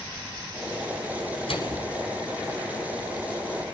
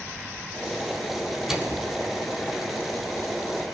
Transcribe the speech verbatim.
(no speech)